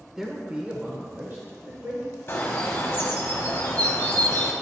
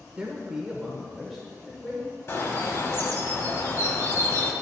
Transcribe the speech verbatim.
There will be, among others, the great